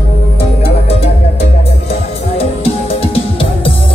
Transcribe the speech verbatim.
(no speech)